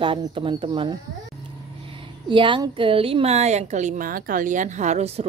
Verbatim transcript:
teman-teman. Yang kelima, yang kelima kalian harus